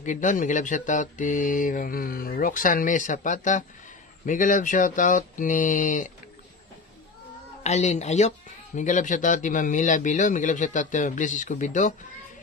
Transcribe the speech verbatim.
Gidon, mega love shoutout ni um, Roxanne May Zapata. Mega love shoutout ni Alin Ayop. Mega love shoutout ni Mamila Bilo. Mega love shoutout ni Bliss Escobedo.